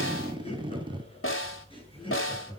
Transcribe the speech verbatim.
(no speech)